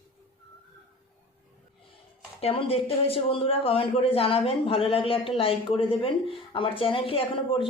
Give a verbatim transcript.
কেমন দেখতে হয়েছে বন্ধুরা কমেন্ট করে জানাবেন। ভালো লাগলে একটা লাইক করে দেবেন। আমার চ্যানেলটি এখনও পর্যন্ত